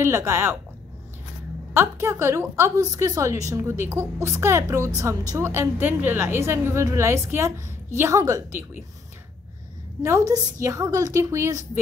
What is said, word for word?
लगाया हो। अब क्या करो, अब उसके सॉल्यूशन को देखो, उसका अप्रोच समझो and then realise and you will realise कि यार यहाँ गलती हुई। नाउ दिस यहाँ गलती हुई इज